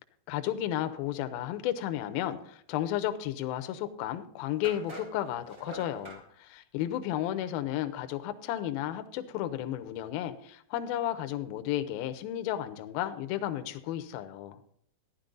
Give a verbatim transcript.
가족이나 보호자가 함께 참여하면 정서적 지지와 소속감, 관계 회복 효과가 더 커져요. 일부 병원에서는 가족 합창이나 합주 프로그램을 운영해 환자와 가족 모두에게 심리적 안정과 유대감을 주고 있어요.